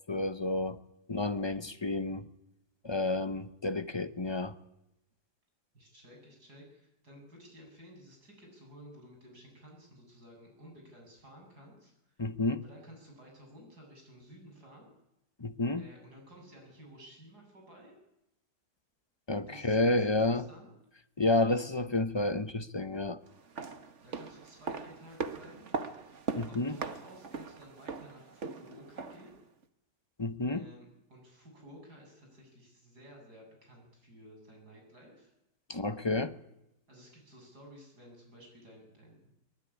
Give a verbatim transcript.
für so Non-Mainstream ähm, Delicaten, ja. Ich check, ich check. Dann würde ich dir empfehlen, dieses Ticket zu holen, wo du mit dem Shinkansen sozusagen unbegrenzt fahren kannst. Mhm. Weil dann kannst du weiter runter Richtung Süden fahren. Mhm. Äh, und dann kommst du an Hiroshima vorbei. Kennst du Okay, sowas? ja. Interessant. Ja, das ist auf jeden Fall interesting, ja. Da kannst du zwei, drei Tage bleiben. Von Mhm. dort aus kannst du dann weiter nach Fukuoka gehen. Mhm. Ähm, und Fukuoka ist tatsächlich sehr, sehr bekannt für sein Nightlife. Okay. Also es gibt so Stories, wenn zum Beispiel dein, dein